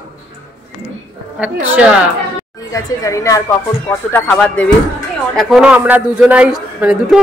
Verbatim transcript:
আচ্ছা ঠিক আছে, জানি না আর কখন কতটা খাবার দেবে। এখনো আমরা দুজনাই মানে দুটো